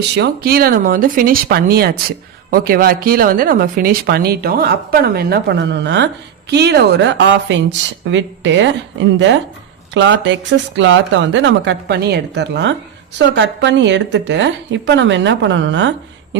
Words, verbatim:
விஷயம் கீழே நம்ம வந்து ஃபினிஷ் பண்ணியாச்சு. ஓகேவா, கீழே வந்து நம்ம ஃபினிஷ் பண்ணிட்டோம். அப்போ நம்ம என்ன பண்ணணும்னா கீழே ஒரு ஆஃப் இன்ச் விட்டு இந்த கிளாத் எக்ஸஸ் கிளாத்தை வந்து நம்ம கட் பண்ணி எடுத்துடலாம். ஸோ கட் பண்ணி எடுத்துட்டு இப்போ நம்ம என்ன பண்ணணும்னா